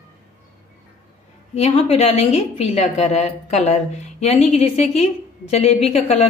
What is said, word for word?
यहाँ पे डालेंगे पीला कलर कलर यानी कि जैसे कि जलेबी का कलर